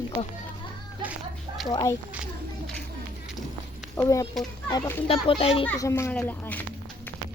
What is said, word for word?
ko. So ay uwi na po. Ay papunta po tayo dito sa mga lalaki.